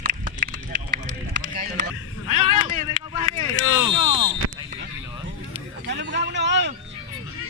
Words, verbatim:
Ayo, ayo. Jangan buka mana.